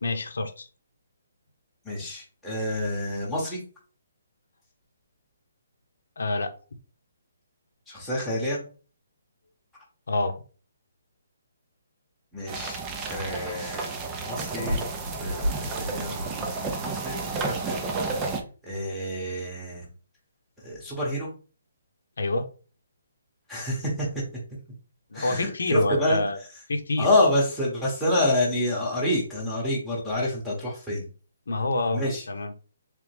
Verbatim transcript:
ماشي اخترت. ماشي. آه مصري. آه لا. شخصية خيالية. اه. ماشي. آه مصري. آه آه، سوبر هيرو. ايوه. هو في كتير، شفت ما بقى. انت في كتير. اه بس بس انا يعني قريك انا قريك برضو عارف انت هتروح فين. ما هو اه ماشي. تمام.